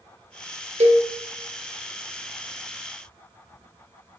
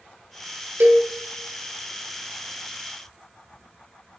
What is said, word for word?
(no speech)